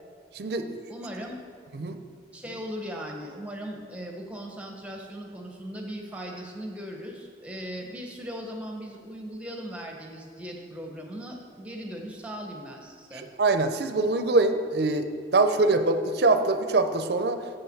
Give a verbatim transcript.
Şimdi umarım hı hı. şey olur yani, umarım e, bu konsantrasyonu konusunda bir faydasını görürüz. E, bir süre o zaman biz uygulayalım verdiğiniz diyet programını, geri dönüş sağlayayım ben size. Aynen, siz bunu uygulayın. Ee, daha şöyle yapalım, iki hafta, üç hafta sonra